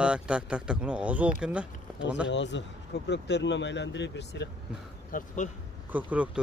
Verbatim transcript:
Tak tak tak tak. Buni ozi o'kin-da. Ozi ozi. Ko'kroklarni ham aylantirib bir sira tartib qo'y. Ko'krok